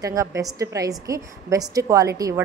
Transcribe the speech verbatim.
ఖచ్చితంగా బెస్ట్ ప్రైస్కి best quality ఇవ్వడం